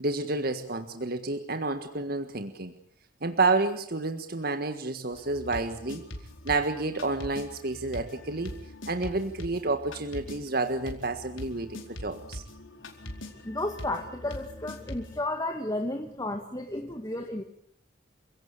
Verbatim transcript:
digital responsibility, and entrepreneurial thinking, empowering students to manage resources wisely, navigate online spaces ethically, and even create opportunities rather than passively waiting for jobs. Those practical skills ensure that learning translates into real